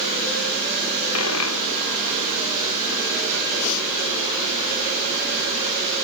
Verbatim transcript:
(no speech)